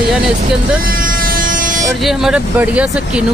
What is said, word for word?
Design है इसके अंदर। और ये हमारा बढ़िया सा किनू